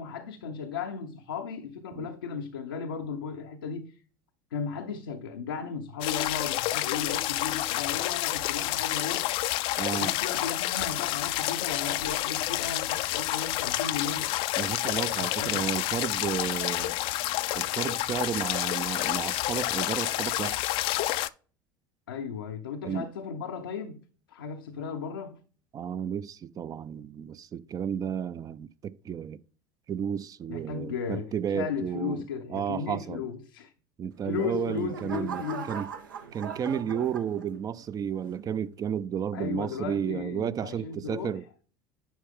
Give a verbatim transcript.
ما حدش كان شجعني من صحابي، الفكره كلها في كده، مش كان غالي برضو البوي في الحته دي، كان ما حدش شجعني من صحابي يلا خلاص. على فكرة هو الكارد الكارد سعره مع مع مع اصحابك مجرد اصحابك واحد. ايوه ايوه. طب انت مش عايز تسافر بره؟ طيب في حاجه في سفريه بره؟ اه نفسي طبعا، بس الكلام ده محتاج فلوس محتاج وترتيبات شقلة و... فلوس كده، اه كميه حصل. فلوس انت فلوس الاول فلوس كان فلوس ال... كان فلوس. كان كام اليورو بالمصري، ولا كام كام الدولار ايوه بالمصري دلوقتي دلوقتي عشان عشان تسافر؟ تروح